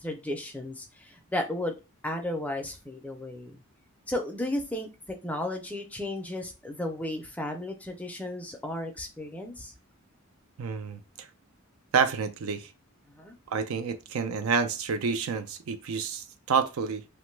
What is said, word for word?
traditions that would otherwise fade away. So, do you think technology changes the way family traditions are experienced? Hmm, definitely. Uh-huh. I think it can enhance traditions if used thoughtfully.